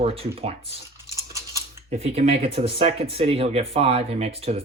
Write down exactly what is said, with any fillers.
score two points. If he can make it to the second city, he'll get five. He makes to the